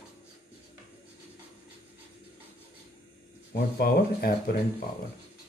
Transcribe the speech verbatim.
What power? Apparent power.